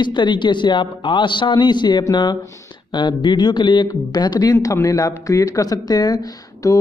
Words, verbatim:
इस तरीके से आप आसानी से अपना वीडियो के लिए एक बेहतरीन थंबनेल आप क्रिएट कर सकते हैं। तो